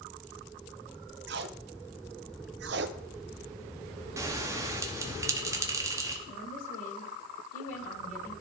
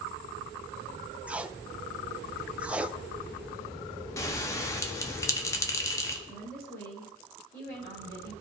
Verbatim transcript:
Going this way, he went on getting